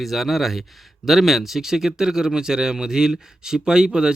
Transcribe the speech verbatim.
जाणार आहे. दरम्यान शिक्षकेतर कर्मचाऱ्यांमधील शिपाई पदाची